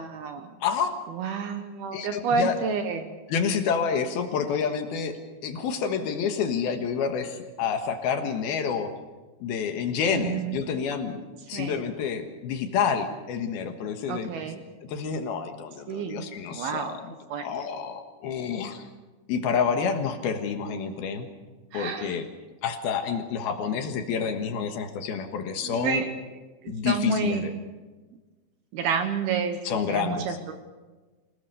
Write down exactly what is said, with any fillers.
Ajá. Guau, qué Y ya fuerte. yo necesitaba eso porque obviamente, eh, justamente en ese día yo iba a reci a sacar dinero de en yenes. Yo tenía Sí. simplemente digital el dinero, pero ese de Okey. entonces dije: "No, ay, ¿dónde otro Dios Sí, mío guau, qué santo?". fuerte. Oh, uf. Y para variar, nos perdimos en el tren, porque hasta en los japoneses se pierden mismo en esas estaciones, porque son Sí, son difíciles muy de grandes, son hay muchas grandes.